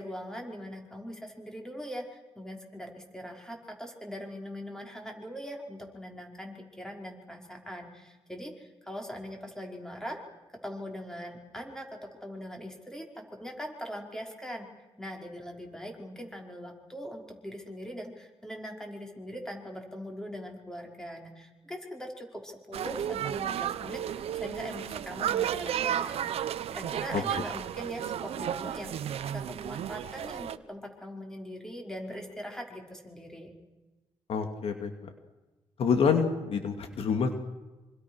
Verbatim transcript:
ruangan di mana kamu bisa sendiri dulu ya, mungkin sekedar istirahat atau sekedar minum minuman hangat dulu ya untuk menenangkan pikiran dan perasaan. Jadi kalau seandainya pas lagi marah, ketemu dengan anak atau ketemu dengan istri, takutnya kan terlampiaskan. Nah, jadi lebih baik mungkin ambil waktu untuk diri sendiri dan menenangkan diri sendiri tanpa bertemu dulu dengan keluarga. Nah, mungkin sekitar cukup sepuluh sampai lima belas menit sehingga emosi kamu bisa kira ada juga mungkin ya spot-spot yang bisa kamu manfaatkan nih untuk tempat kamu menyendiri dan beristirahat gitu sendiri. Oke, baik, Mbak. Kebetulan di tempat di rumah